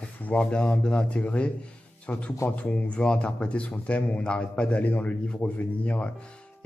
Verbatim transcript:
Il faut pouvoir bien, bien intégrer, surtout quand on veut interpréter son thème, où on n'arrête pas d'aller dans le livre, revenir